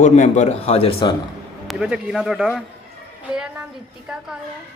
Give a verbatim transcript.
ਹੋਰ ਮੈਂਬਰ ਹਾਜ਼ਰ ਸਨ। ਜੀ ਬੱਚਾ ਕੀ ਨਾਮ ਤੁਹਾਡਾ? ਮੇਰਾ ਨਾਮ ਰਿਤਿਕਾ ਕੌਰ ਹੈ।